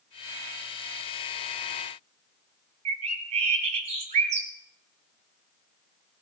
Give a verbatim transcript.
(no speech)